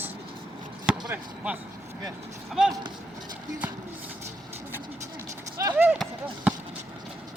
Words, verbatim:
Pre, mas. Oke. Aman.